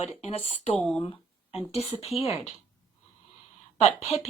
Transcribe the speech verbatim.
in a storm and disappeared. But Pippi